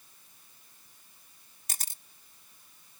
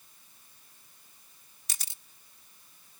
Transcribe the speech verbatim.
(no speech)